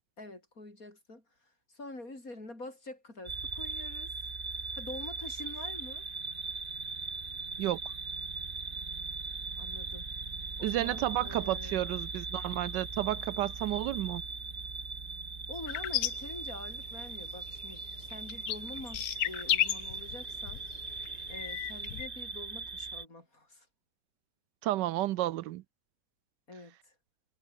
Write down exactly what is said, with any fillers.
Evet, koyacaksın. Sonra üzerine basacak kadar su koyuyoruz. Ha, dolma taşın var mı? Yok. Anladım. O Üzerine zaman tabak eee, kapatıyoruz biz normalde. Tabak kapatsam olur mu? olur ama yeterince ağırlık vermiyor. Bak şimdi sen bir dolma mas eee, uzmanı olacaksan eee, kendine bir dolma taşı alman lazım. Tamam, onu da alırım. Evet.